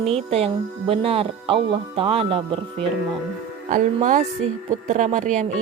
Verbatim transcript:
wanita yang benar. Allah Ta'ala berfirman, Al-Masih putra Maryam